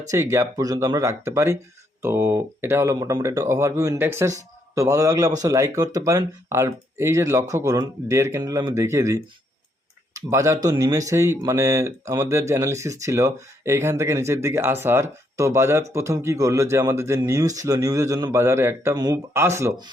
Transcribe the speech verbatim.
আছে এই গ্যাপ পর্যন্ত আমরা রাখতে পারি। তো এটা হলো মোটামুটি একটা ওভারভিউ ইন্ডেক্সেস। তো ভালো লাগলে অবশ্যই লাইক করতে পারেন। আর এই যে লক্ষ্য করুন ডের ক্যান্ডেল আমি দেখিয়ে দিই, বাজার তো নিমেষেই মানে আমাদের যে অ্যানালিসিস ছিল এইখান থেকে নিচের দিকে আসার, তো বাজার প্রথম কি করলো যে আমাদের যে নিউজ ছিল নিউজের জন্য বাজারে একটা মুভ আসলো,